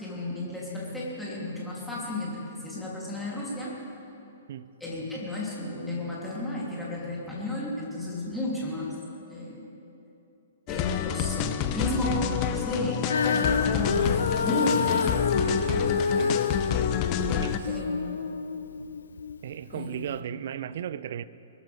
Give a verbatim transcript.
Tiene un inglés perfecto y es mucho más fácil, mientras que si es una persona de Rusia, mm. el inglés no es su lengua materna, hay que aprender español, entonces es mucho más. Eh, es complicado, te, me imagino que termina.